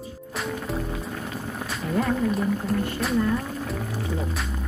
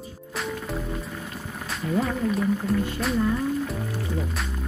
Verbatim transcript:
Ayan, lagyan ko na siya ng itlog.